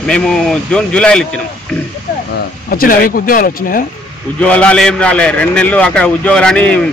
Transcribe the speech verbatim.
మేము జూన్ జూలైలో ఇచ్చినాం. వచ్చినాయి ఉద్యోగాలు వచ్చినాయా? ఉద్యోగాలు ఏం రాలే. రెండు నెలలు అక్కడ ఉద్యోగాలని